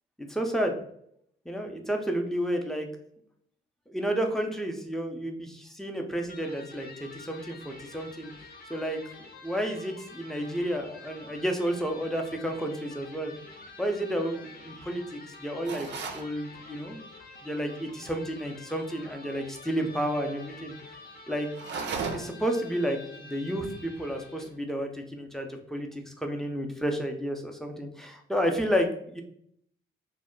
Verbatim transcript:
It's so sad. You know, it's absolutely weird. Like in other countries, you you'll be seeing a president that's like thirty something, forty something. So like, why is it in Nigeria and I guess also other African countries as well? Why is it that in politics they're all like old? You know, they're like eighty something, ninety something, and they're like still in power and everything. Like it's supposed to be like the youth people are supposed to be the one taking in charge of politics, coming in with fresh ideas or something. No, I feel like it.